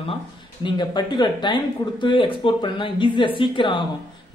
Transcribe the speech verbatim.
நீங்க particular time கொடுத்து export பண்ணா ஈஸியா சீக்கிரம் ஆகும்.